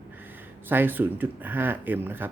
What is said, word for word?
ไซส์ ศูนย์จุดห้า เอ็ม นะครับ